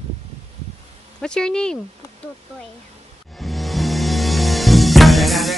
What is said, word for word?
What's your name? Tutoy.